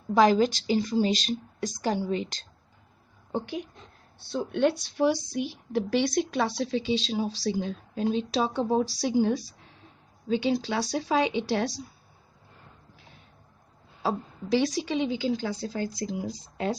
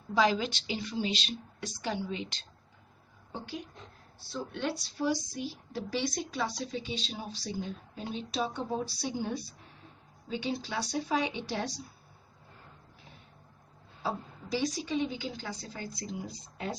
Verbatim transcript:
by which information is conveyed. Okay, so let's first see the basic classification of signal. When we talk about signals, we can classify it as uh, basically we can classify signals as